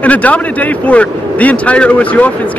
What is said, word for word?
And a dominant day for the entire O S U offense.